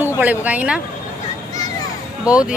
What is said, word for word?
पड़ेबू कहीं बहुत